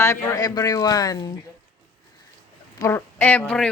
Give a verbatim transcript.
Hi for everyone. For everyone.